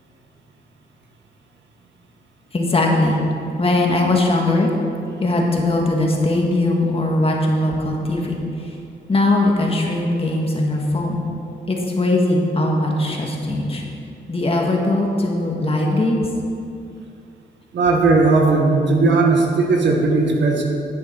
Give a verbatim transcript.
Exactly. When I was younger, you had to go to the stadium or watch on local T V. Now you can stream games on your phone. It's crazy how much has changed. Do you ever go to live games? Not very often. To be honest, tickets are pretty expensive.